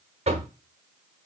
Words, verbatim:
(no speech)